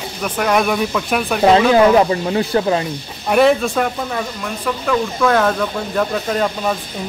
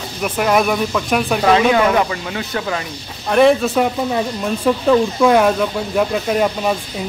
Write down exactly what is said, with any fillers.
जसं आज आम्ही पक्ष्यांसारखं आपण मनुष्य प्राणी, अरे जसं आपण आज मनसोक्त उडतोय, आज आपण ज्या प्रकारे आपण आज